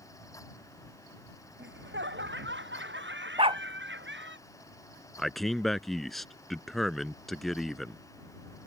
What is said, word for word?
I came back east, determined to get even.